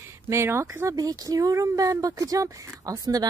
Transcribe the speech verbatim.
Merakla bekliyorum, ben bakacağım. Aslında ben